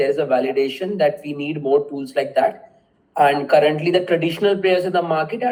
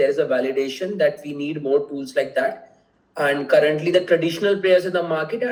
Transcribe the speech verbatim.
there's a validation that we need more tools like that. And currently the traditional players in the market are